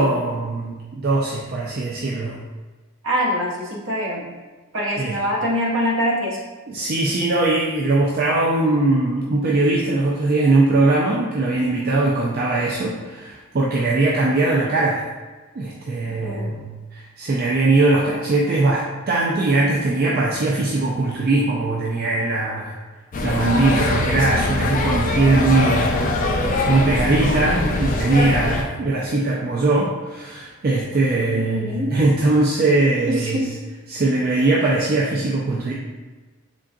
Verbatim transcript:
dosis, por así decirlo. Ah, lo haces Instagram. Porque si no vas a terminar con la cara tiesa. Sí, sí, no, y lo mostraba un, un periodista los otros días en un programa que lo habían invitado y contaba eso, porque le había cambiado la cara. Este, se le habían ido los cachetes bastante y antes tenía, parecía fisicoculturismo, como tenía en la, la mandíbula, que era muy, muy pegadita, tenía grasita como yo. Este, entonces se le veía, parecía físico-culturista.